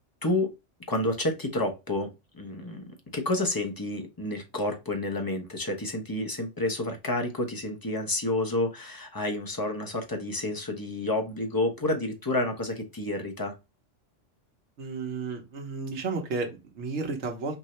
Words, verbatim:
Tu quando accetti troppo, mhmm, che cosa senti nel corpo e nella mente? Cioè ti senti sempre sovraccarico, ti senti ansioso, hai un sor una sorta di senso di obbligo, oppure addirittura è una cosa che ti irrita? Mhmm, mhmm, diciamo che mi irrita a vol